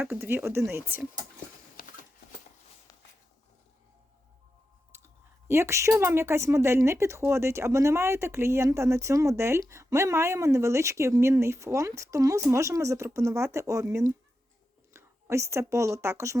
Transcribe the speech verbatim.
як дві одиниці. Якщо вам якась модель не підходить або не маєте клієнта на цю модель, ми маємо невеличкий обмінний фонд, тому зможемо запропонувати обмін. Ось це поло також